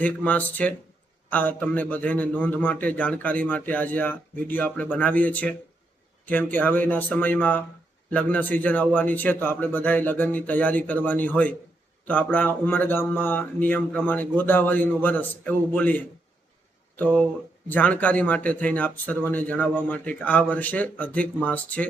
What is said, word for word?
અધિક માસ છે આ તમને બધાને નોંધ માટે જાણકારી માટે આજે આ વિડીયો આપણે બનાવીએ છીએ કેમ કે હવેના સમયમાં લગ્ન સિઝન આવવાની છે તો આપણે બધાએ લગ્નની તૈયારી કરવાની હોય તો આપણા ઉમરગામમાં નિયમ પ્રમાણે ગોદાવરીનું વરસ એવું બોલીએ તો જાણકારી માટે થઈને આપ સર્વને જણાવવા માટે કે આ વર્ષે અધિક માસ છે